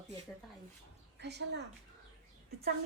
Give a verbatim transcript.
येते ताई. कशाला? ती चांगली